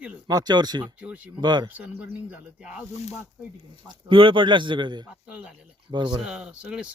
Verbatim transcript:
केलं मागच्या वर्षी मागच्या वर्षी बर सनबर्निंग झालं ते अजून बाग काही ठिकाणी पातळ पिवळे पडले असते सगळे ते पातळ झालेलं बरोबर सगळे